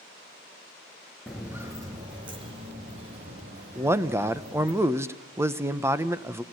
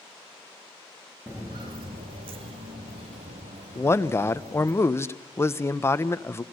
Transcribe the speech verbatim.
One god, Ormuzd, was the embodiment of